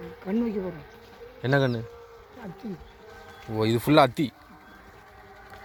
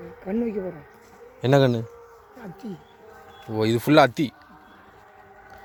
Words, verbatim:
கண் வைக்க போகிறோம். என்ன கண்ணு? அத்தி. ஓ, இது ஃபுல்லாக அத்தி.